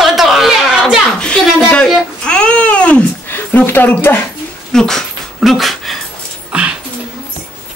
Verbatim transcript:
रुकता रुकता रुक रुक